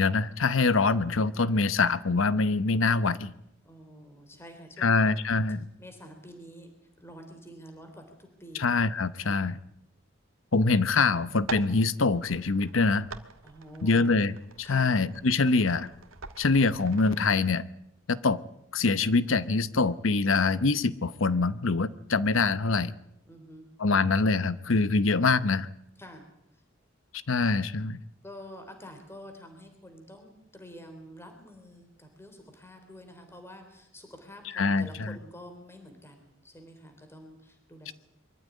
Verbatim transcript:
เดี๋ยวนะ ถ้าให้ร้อนเหมือนช่วงต้นเมษา ผมว่าไม่ ไม่น่าไหว อ๋อ ใช่ค่ะ ชใ่ชวง ่ ๆ เมษาปีนี้ร้อนจริง ๆ ค่ะ ร้อนกว่าทุก ๆ ปี ใช่ครับ ใช่ ผมเห็นข่าวคนเป็น Heat stroke เสียชีวิตด้วยนะ อ๋อ เยอะเลย ใชค่ ่ คือเฉลี่ย เฉลี่ยของเมืองไทยเนี่ย จะตก เสียชีวิตจาก Heat stroke ปีละ ยี่สิบ กว่าคนมั้ง หรือว่าจำไม่ได้แล้วเท่าไร อือฮึ ประมาณนั้นเลยครับ คือ คือเยอะมากนะ ค่ะ ใช่ ๆ ก็อากาศก็ทำให้คนต้องเตรียมรับมือกับเรื่องสุขภาพด้วยนะคะ เพราะว่าสุขภาพใของแต่ละชค่ นๆ ก็ไม่เหมือนกัน ใช่ไหมคะ ก็ต้องดูแล